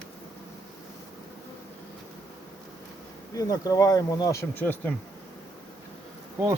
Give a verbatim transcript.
І накриваємо нашим чистим